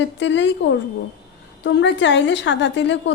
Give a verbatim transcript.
তেলেই করব। তোমরা চাইলে সাদা তেলে